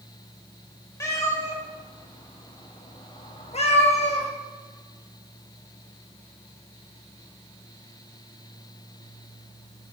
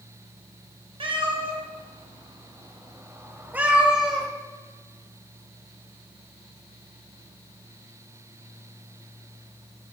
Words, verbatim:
(no speech)